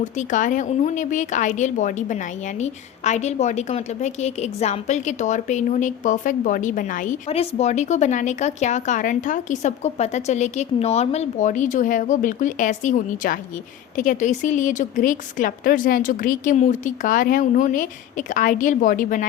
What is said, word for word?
मूर्तिकार हैं उन्होंने भी एक आइडियल बॉडी बनाई, यानी आइडियल बॉडी का मतलब है कि एक एग्जाम्पल के तौर पे इन्होंने एक परफेक्ट बॉडी बनाई। और इस बॉडी को बनाने का क्या कारण था कि सबको पता चले कि एक नॉर्मल बॉडी जो है वो बिल्कुल ऐसी होनी चाहिए, ठीक है। तो इसीलिए जो ग्रीक स्कल्प्टर्स हैं, जो ग्रीक के मूर्तिकार हैं, उन्होंने एक आइडियल बॉडी बनाई।